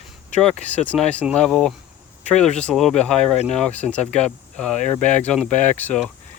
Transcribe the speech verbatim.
truck sits nice and level. Trailer's just a little bit high right now since I've got uh, airbags on the back, so